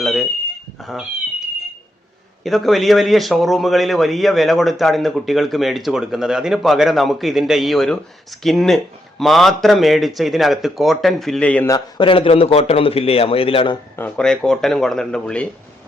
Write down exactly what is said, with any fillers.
ഉള്ളത്. ഇതൊക്കെ വലിയ വലിയ ഷോറൂമുകളിൽ വലിയ വില കൊടുത്താണ് ഇന്ന് കുട്ടികൾക്ക് മേടിച്ചു കൊടുക്കുന്നത്. അതിന് പകരം നമുക്ക് ഇതിന്റെ ഈ ഒരു സ്കിന്ന് മാത്രം മേടിച്ച് ഇതിനകത്ത് കോട്ടൺ ഫില്ല് ചെയ്യുന്ന ഒരെണ്ണത്തിൽ ഒന്ന് കോട്ടൺ ഒന്ന് ഫില്ല് ചെയ്യാമോ? ഏതിലാണ്? ആ കുറെ കോട്ടനും കൊണ്ടുവന്നിട്ടുണ്ട് പുള്ളി.